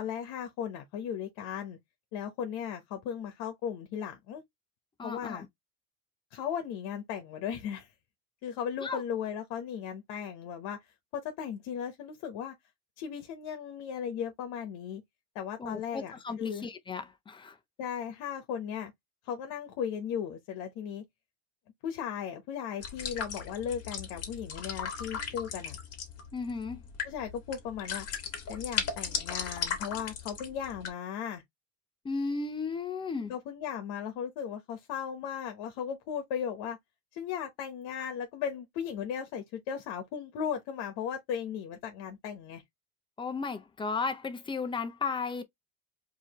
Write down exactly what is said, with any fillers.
ตอนแรก ห้า คนน่ะเขาอยู่ด้วยกัน แล้วคนเนี้ยเขาเพิ่งมาเข้ากลุ่มทีหลัง เพเอราะว่า อ ๆ เขาอะหนีงานแต่งมา ด้วยนะ คือเขาเป็นลูอ้กาว! คนรวย แล้วเขาหนีงานแต่ง แบบว่าพอจะแต่งจริงแล้วฉันรู้สึกว่า ชีวิตฉันยังมีอะไรเยอะประมาณนี้ แต่ว่าโอ้ ตอนแรกอโคตรจะ ะ คือ complicate เลยอะ ใช่ ห้า คนเนี้ย เขาก็นั่งคุยกันอยู่ เสร็จแล้วทีนี้ ผู้ชายอะ ผู้ชายที่เราบอกว่าเลิกกันกับผู้หญิงคนเนี้ยที่คู่กันน่ะ อือฮึ ผู้ชายก็พูดประมาณว่า "ฉันอยากแต่งงาน" เพราะว่าเขาเพิ่งหย่ามา อืเขาม เพิ่งหย่ามา แล้วเขารู้สึกว่าเขาเศร้ามาก แล้วเขาก็พูดประโยคว่า "ฉันอยากแต่งงาน" แล้วก็เป็นผู้หญิงคนเนี้ยใส่ชุดเจ้าสาวพุ่งพรวดเข้ามา เพราะว่าตัวเองหนีมาจากงานแต่งไง Oh my god เป็นฟีลนั้นไป